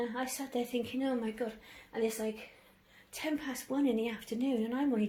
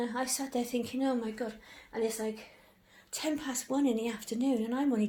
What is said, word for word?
I sat there thinking, oh my God, and it's like ten past one in the afternoon and I'm only